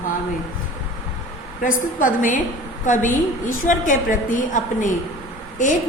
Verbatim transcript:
भावे। प्रस्तुत पद में कवि ईश्वर के प्रति अपने एक